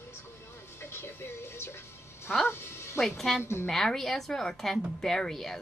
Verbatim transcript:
What's going on? I can't marry Ezra. Huh? Wait, can't marry Ezra or can't bury Ezra?